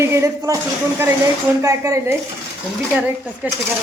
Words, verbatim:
गेले प्लास्टर कोण करायले कोण काय करायले बिचारे कस कष्ट करायला